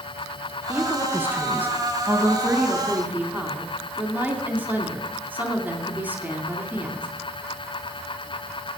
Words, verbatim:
Eucalyptus trees, although thirty or forty feet high, were light and slender. Some of them could be spanned by the hands.